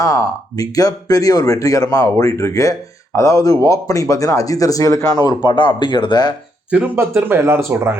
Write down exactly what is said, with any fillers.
மிகப்பெரிய ஒரு வெற்றிகரமாக ஓடிட்டுருக்கு. அதாவது ஓப்பனிங் பார்த்தீங்கன்னா அஜித் ரசிகர்களுக்கான ஒரு படம் அப்படிங்கிறத திரும்ப திரும்ப எல்லாரும் சொல்கிறாங்க.